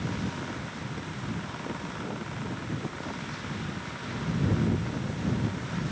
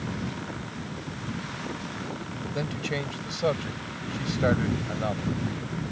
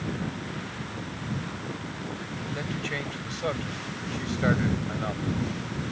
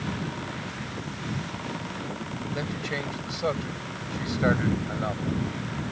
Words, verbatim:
Then to change the subject, she started to turn up.